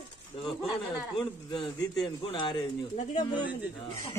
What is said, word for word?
देखो कौन कौन दीते कौन आ रहे हैं